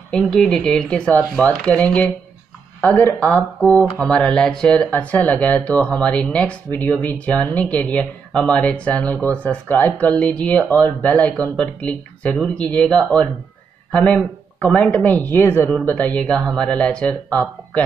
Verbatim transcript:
इनकी डिटेल के साथ बात करेंगे। अगर आपको हमारा लेक्चर अच्छा लगा है तो हमारी नेक्स्ट वीडियो भी जानने के लिए हमारे चैनल को सब्सक्राइब कर लीजिए और बेल आइकन पर क्लिक ज़रूर कीजिएगा और हमें कमेंट में ये ज़रूर बताइएगा हमारा लेक्चर आपको